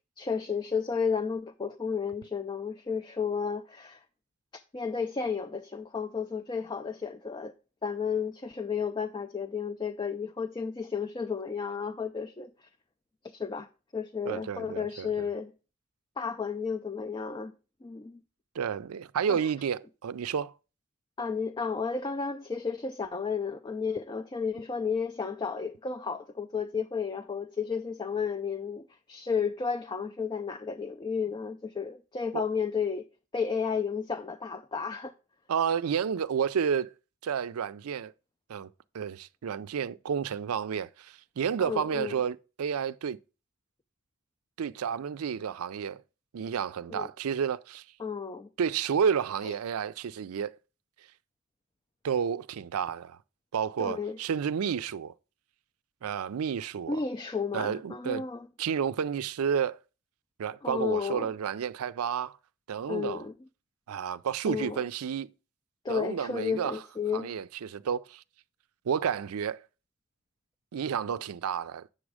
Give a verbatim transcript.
确实是，作为咱们普通人，只能是说，面对现有的情况做出最好的选择。咱们确实没有办法决定这个以后经济形势怎么样啊，或者是，是吧？就是对对或者对对对。是大环境怎么样啊？嗯，对，你还有一点，哦，你说。啊，您啊，我刚刚其实是想问呃您，我听您说您也想找一更好的工作机会，然后其实是想问问您是专长是在哪个领域呢？就是这方面对被 A I 影响的大不大？呃，严格我是在软件，嗯呃，软件工程方面，严格方嗯嗯面说，A I 对对咱们这个行业影响很大。嗯其实呢，嗯对所有的行业，A I 其实也都挺大的，包括对，甚至秘书，呃，秘书，秘书呃吗？呃，哦金融分析师，软，包括我说的哦，软件开发等等，嗯啊、包括数据分嗯，析等对，等，每一个数据分析，行业其实都，我感觉影响都挺大的。